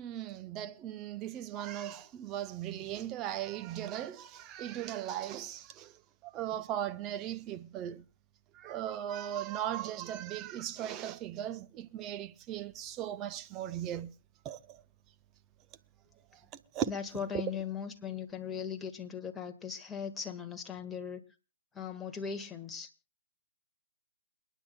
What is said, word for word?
Hmm, that mm, this is one of was brilliant. I delve into the lives of ordinary people, uh, not just the big historical figures. It made it feel so much more real. That's what I enjoy most when you can really get into the characters' heads and understand their uh, motivations.